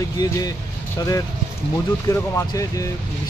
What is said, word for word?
গিয়ে যে তাদের মজুদ কীরকম আছে, যে